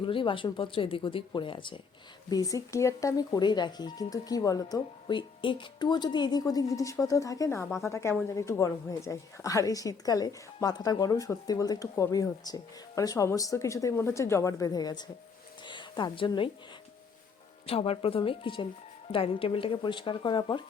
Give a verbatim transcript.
এগুলোরই বাসনপত্র এদিক ওদিক পড়ে আছে। বেসিক ক্লিয়ারটা আমি করেই রাখি, কিন্তু কি বলতো, ওই একটুও যদি এদিক ওদিক জিনিসপত্র থাকে না, মাথাটা কেমন যেন একটু গরম হয়ে যায়। আর এই শীতকালে মাথাটা গরম সত্যি বলতে একটু কমই হচ্ছে, মানে সমস্ত কিছুতেই মনে হচ্ছে জমাট বেঁধে গেছে। তার জন্যই সবার প্রথমে কিচেন ডাইনিং টেবিলটাকে পরিষ্কার করার পর